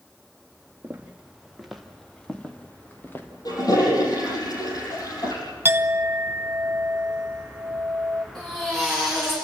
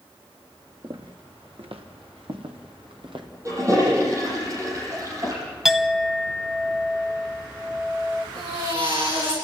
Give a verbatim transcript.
(no speech)